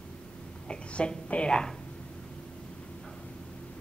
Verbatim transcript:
et cetera.